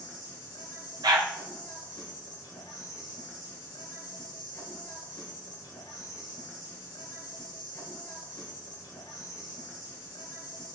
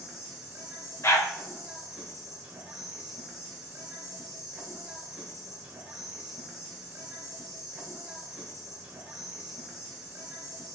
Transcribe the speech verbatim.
(no speech)